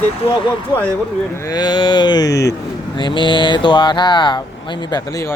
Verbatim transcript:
ติดตัวความช่วยคนอื่นเอ้ยนี่มีตัวถ้าไม่มีแบตเตอรี่ก็